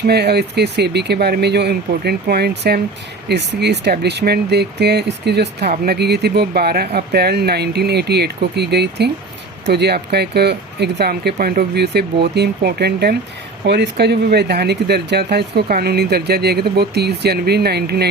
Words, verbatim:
में इसके सेबी के बारे में जो इम्पोर्टेंट पॉइंट्स हैं, इसकी इस्टेब्लिशमेंट देखते हैं। इसकी जो स्थापना की गई थी वो बारह अप्रैल नाइनटीन एटी एट को की गई थी। तो ये आपका एक एग्ज़ाम के पॉइंट ऑफ व्यू से बहुत ही इम्पोर्टेंट है। और इसका जो वैधानिक दर्जा था, इसको कानूनी दर्जा दिया गया था वो तीस जनवरी नाइनटीन